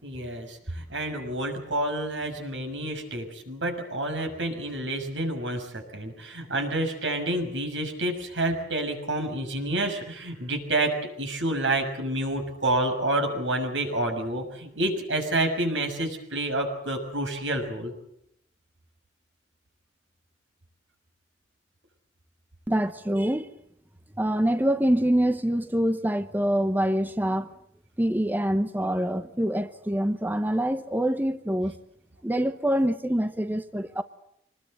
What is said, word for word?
Yes, and Volt call has many steps, but all happen in less than one second. Understanding these steps help telecom engineers detect issue like mute call or one-way audio. Each S I P message play a c- crucial role. That's true. Uh, network engineers use tools like uh, Wireshark, T E Ms, or uh, Q X D M to analyze O L T flows. They look for missing messages for